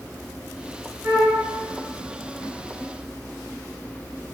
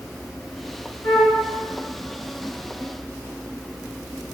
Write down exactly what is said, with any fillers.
(no speech)